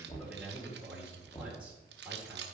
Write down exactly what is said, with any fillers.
On the Benevolent Body Alliance, I count